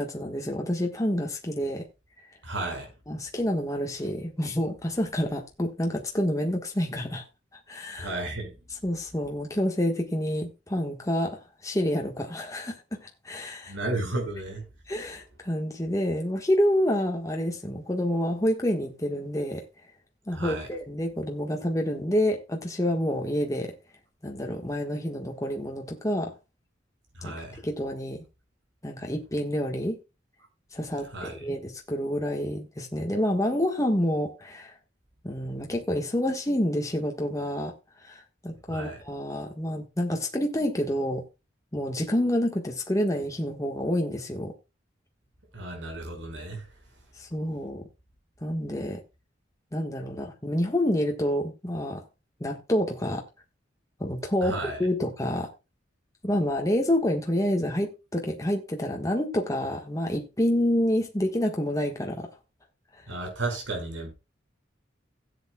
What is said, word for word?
やつなんですよ。私パンが好きで、はい。あ好きなのもあるし、もう朝からごなんか作るのめんどくさいから。はい。そうそう、もう強制的にパンかシリアルかなるほどね。感じで、お昼はあれですよ、もう子供は保育園に行ってるんで、まあ、保育はい。園で子供が食べるんで、私はもう家で、なんだろう、前の日の残り物とか、なんかはい。適当になんか一品料理ささってはい。家で作るぐらいですね。で、まあ晩ご飯も、うん、まあ、結構忙しいんで仕事が。だから、はい。まあなんか作りたいけど、もう時間がなくて作れない日の方が多いんですよ。ああ、なるほどね。そう。なんで、なんだろうな。日本にいると、まあ、納豆とか、その豆はい。腐とか、まあまあ、冷蔵庫にとりあえず入っとけ、入ってたら、なんとか、まあ一品にできなくもないから、ああ、確かにね。